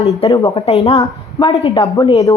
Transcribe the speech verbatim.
వాళ్ళిద్దరూ ఒకటైనా వాడికి డబ్బు లేదు,